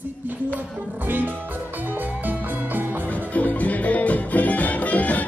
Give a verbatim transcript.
(no speech)